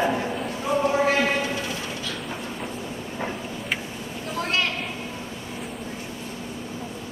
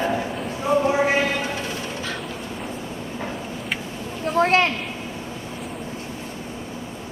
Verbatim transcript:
Go, Morgan! Go, Morgan!